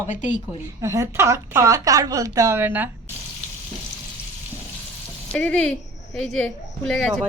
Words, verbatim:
তবেতেই করি। হ্যাঁ থাক থাক আর বলতে হবে না। এই দিদি এই যে ফুলে গেছে